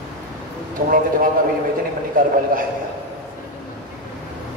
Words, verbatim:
तुम लोग के दिमाग में अभी ये नहीं बनी कार बैल का है क्या?